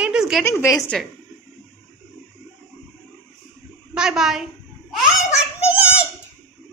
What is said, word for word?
Paint is getting wasted. Bye bye. Hey, one minute.